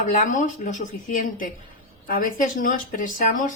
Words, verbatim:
hablamos lo suficiente, a veces no expresamos